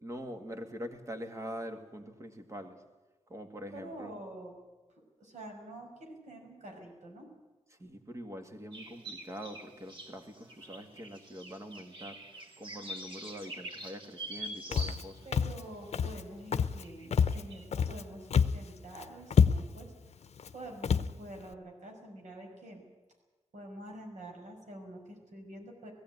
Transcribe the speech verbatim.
No, me refiero a que está alejada de los puntos principales, como por ejemplo, Pero, o sea, no quieres tener un carrito, ¿no? sí, pero igual sería muy complicado porque los tráficos, tú sabes que en la ciudad van a aumentar conforme el número de habitantes vaya creciendo y toda la cosa. Pero podemos incluir, en eso podemos intentar, si no, pues podemos escoger la otra casa. Mira, ve que podemos arrendarla según lo que estoy viendo, pues